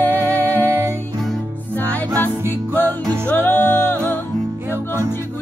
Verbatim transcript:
Saibas que quando chorou, eu contigo